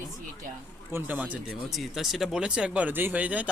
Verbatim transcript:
কোনটা মাছের ডিম? তা সেটা বলেছে একবার, যেই হয়ে যায়